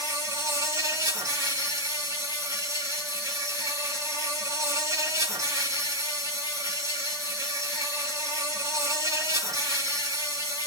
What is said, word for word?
(no speech)